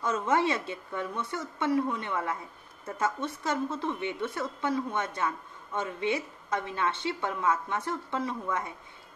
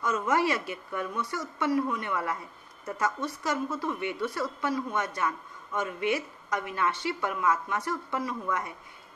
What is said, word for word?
और वह यज्ञ कर्मों से उत्पन्न होने वाला है तथा उस कर्म को तू वेदों से उत्पन्न हुआ जान और वेद अविनाशी परमात्मा से उत्पन्न हुआ है।